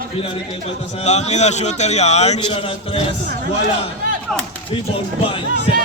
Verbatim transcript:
Binalik kay Baltasar. Tangina, shooter yards. Wala. Rebound by